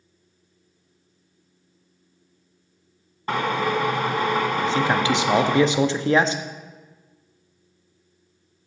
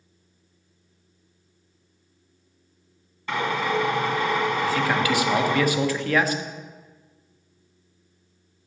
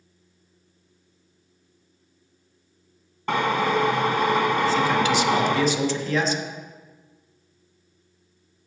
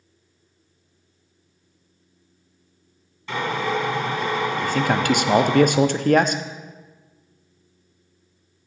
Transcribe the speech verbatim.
"Think I'm too small to be a soldier?" he asked.